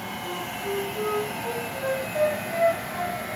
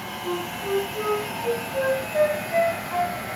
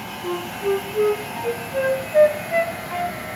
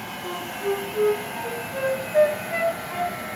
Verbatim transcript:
(no speech)